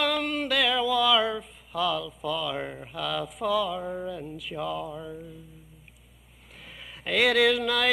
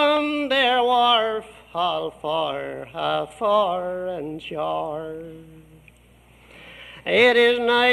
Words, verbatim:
On their wharf all for a foreign shore. It is night.